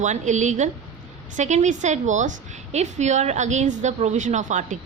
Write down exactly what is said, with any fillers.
one illegal. Second we said was, if you are against the provision of article